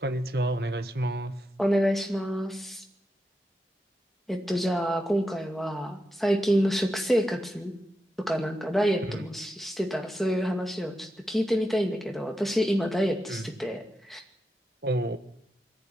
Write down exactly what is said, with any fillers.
こんにちは、お願いします。お願いします。えっと、じゃあ、今回は最近の食生活とかなんかダイエットもうん、し、してたらそういう話をちょっと聞いてみたいんだけど、私今ダイエットしてうん。て、おー